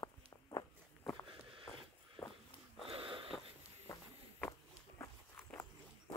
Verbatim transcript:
(no speech)